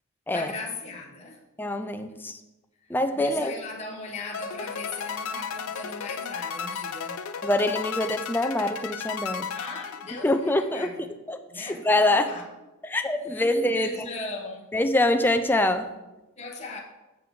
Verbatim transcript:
É, realmente. Mas Deixa eu ir beleza. lá dar uma olhada pra ver se ele não tá aprontando mais nada, amiga. Agora ele mijou dentro do armário que ele tinha aberto. Ai, Deus me livre. Vai Vou lá. lá. Beleza. Beijão. Beijão, tchau, tchau. Tchau, tchau.